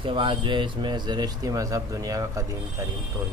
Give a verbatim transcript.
उसके बाद जो है इसमें ज़रश्ती मज़हब दुनिया का कदीम तरीन तो